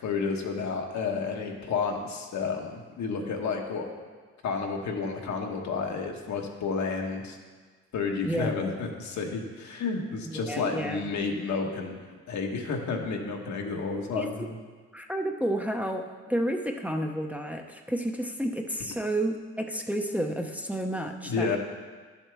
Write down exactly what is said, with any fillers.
fooders without uh, any plants. Um, you look at like what carnivore people on the carnivore diet, it's the most bland food you yeah. can ever see. It's just yeah, like yeah. meat, milk, and egg. meat, milk, and eggs all the time. It's incredible how there is a carnivore diet, because you just think it's so exclusive of so much. Yeah.